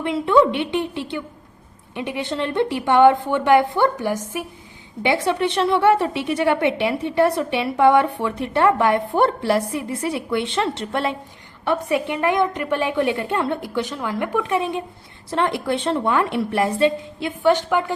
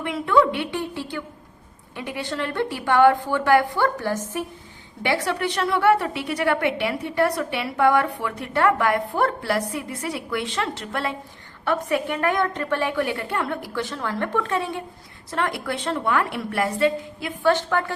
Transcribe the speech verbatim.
into dt, t cube integration will be t power four by four plus c. Back substitution होगा तो t की जगह पे tan theta, so ten power four theta by four plus c. This is equation triple I. अब second I और triple I को लेकर के हम लोग इक्वेशन वन में पुट करेंगे. So now equation one implies that ये फर्स्ट पार्ट का